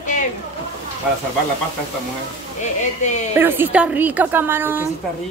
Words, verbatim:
¿Qué? Para salvar la pasta a esta mujer. Eh, eh, de... Pero si está rica, camarón. Es que sí está rica.